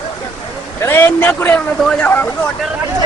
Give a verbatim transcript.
Keren aku yang nonton aja.